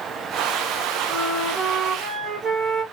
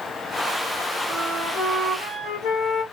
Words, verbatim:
(no speech)